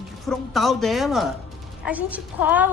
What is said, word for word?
frontal dela. A gente cola